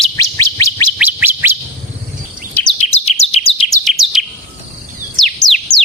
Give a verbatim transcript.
(no speech)